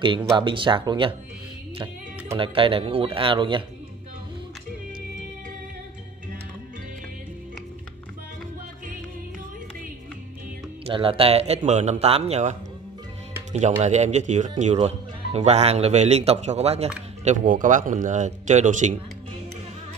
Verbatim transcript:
kính và pin sạc luôn nha. Đây, con này cây này cũng u ét a luôn nha. Đây là tai ét em năm tám nha các bác. Cái dòng này thì em giới thiệu rất nhiều rồi, và hàng là về liên tục cho các bác nhé, để phục vụ các bác mình uh, chơi đồ xịn.